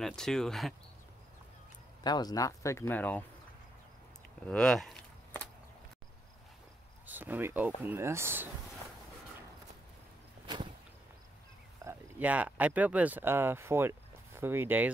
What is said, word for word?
it too. That was not thick metal. Ugh. So let me open this. Uh, yeah, I built this uh for three days.